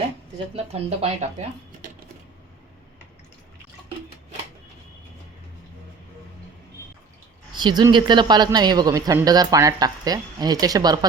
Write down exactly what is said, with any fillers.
त्याच्यात ना थंड पाणी टाकूया. शिजून घेतलेलं पालक ना हे बघा मी थंडगार पाण्यात टाकते आणि ह्याच्यापेक्षा बर्फात